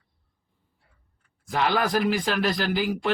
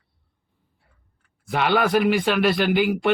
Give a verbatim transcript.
झाला असेल मिसअंडरस्टँडिंग पण